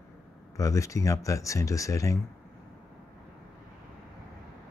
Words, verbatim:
by lifting up that center setting.